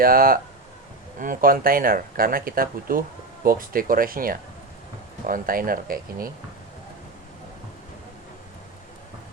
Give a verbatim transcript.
ya mm, container, karena kita butuh box decoration-nya. Container kayak gini.